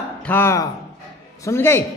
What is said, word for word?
था। समझ गए?